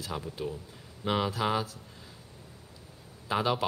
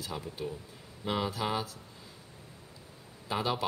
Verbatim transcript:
差不多。那它达到保